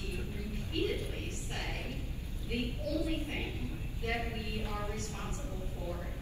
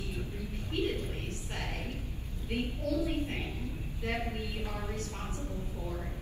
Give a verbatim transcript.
repeatedly say the only thing that we are responsible for